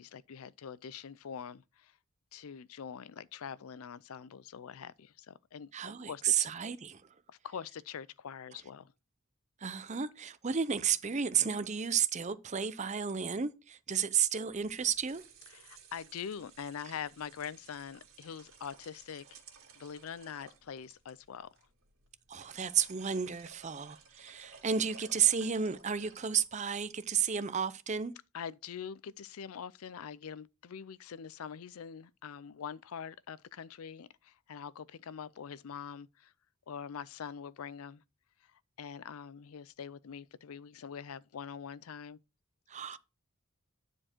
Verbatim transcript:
It's like you had to audition for 'em to join, like, traveling ensembles or what have you, so and, of How course, the exciting. of course, the church choir as well. Uh-huh. What an experience. Now do you still play violin? Does it still interest you? I do, and I have my grandson who's autistic, believe it or not, plays as well. Oh, that's wonderful. And do you get to see him are you close by, get to see him often? I do get to see him often, I get him three weeks in the summer. He's in, um, one part of the country, and I'll go pick him up, or his mom or my son will bring him, and, um, he'll stay with me for three weeks, and we'll have one-on-one time.